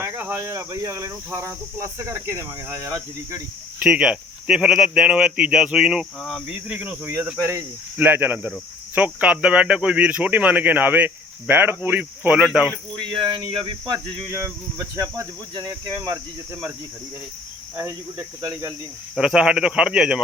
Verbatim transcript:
ਮੈਂ ਕਿਹਾ ਹਾਜ਼ਰ ਆ ਬਈ ਅਗਲੇ ਨੂੰ ਅਠਾਰਾਂ ਤੋਂ ਪਲੱਸ ਕਰਕੇ ਦੇਵਾਂਗੇ ਹਾਜ਼ਰ ਅੱਜ ਦੀ ਘੜੀ। ਠੀਕ ਹੈ ਤੇ ਫਿਰ ਇਹਦਾ ਦਿਨ ਹੋਇਆ ਤੀਜਾ ਸੂਈ ਨੂੰ। ਹਾਂ ਵੀਹ ਤਰੀਕ ਨੂੰ ਸੂਈ ਆ ਦੁਪਹਿਰੇ ਜੀ। ਲੈ ਚੱਲ ਅੰਦਰ ਨੂੰ। ਸੋ ਕੱਦ ਬੈੱਡ ਕੋਈ ਵੀਰ ਛੋਟੀ ਮੰਨ ਕੇ ਨਾ ਆਵੇ, ਬੈਡ ਪੂਰੀ ਫੁੱਲ ਡਾਊਨ ਪੂਰੀ ਐ ਨਹੀਂ ਆ ਵੀ ਭੱਜ ਜੂ ਜਿਵੇਂ ਬੱਚਿਆਂ ਭੱਜ ਭੁੱਜ ਜਾਂਦੇ ਕਿਵੇਂ ਮਰਜੀ ਜਿੱਥੇ ਮਰਜੀ ਖੜੀ ਰਹੇ, ਇਹੋ ਜਿਹੀ ਕੋਈ ਦਿੱਕਤ ਵਾਲੀ ਗੱਲ ਹੀ ਨਹੀਂ। ਰਸਾ ਸਾਡੇ ਤੋਂ ਖੜ ਜਿਆ ਜਮਾ।